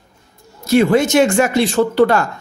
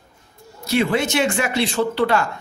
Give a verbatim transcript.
কি হয়েছে এক্স্যাক্টলি সত্যটা